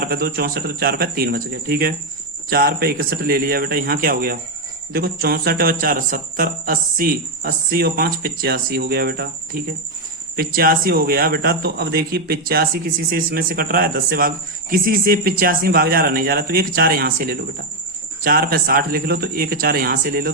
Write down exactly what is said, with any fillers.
का दो चौसठ, तो चार पे तीन बच गया। ठीक है, चार पे इकसठ ले लिया बेटा, यहाँ क्या हो गया देखो चौसठ और चार सत्तर, अस्सी, अस्सी और पांच पिचासी हो गया बेटा। ठीक है, पिचासी हो गया बेटा। तो अब देखिए पिचासी किसी से इसमें से कट रहा है, दस से भाग, किसी से पिचासी भाग जा रहा नहीं जा रहा, तो एक चार यहाँ से ले लो बेटा, चार पे साठ लिख लो, तो एक चार यहाँ से ले लो।